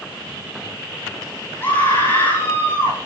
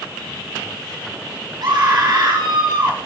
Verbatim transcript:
(no speech)